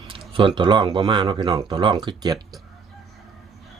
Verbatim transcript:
ส่วนตัวร่องบ่มาเนาะพี่น้องตัวร่องคือเจ็ด